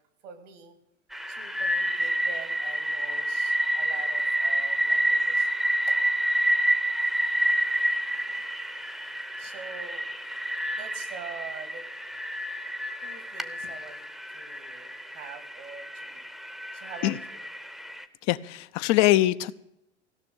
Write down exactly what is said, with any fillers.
for me to communicate well, I knows a lot of um, languages. So that's the, the two things I want to have or to, to have a dream. Yeah, actually, I t-